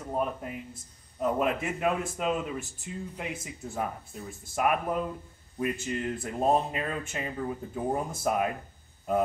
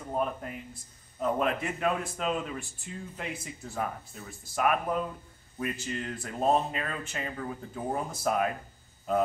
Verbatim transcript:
a lot of things. Uh, what I did notice, though, there was two basic designs. There was the side load, which is a long, narrow chamber with the door on the side.